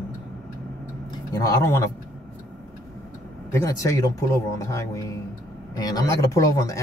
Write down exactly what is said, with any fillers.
You know, I don't want to... They're going to tell you don't pull over on the highway. And right. I'm not going to pull over on the